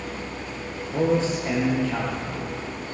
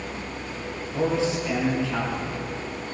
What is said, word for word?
Horse and Cow.